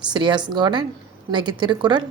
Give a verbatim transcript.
Shreyas garden. இன்றைக்கி திருக்குறள்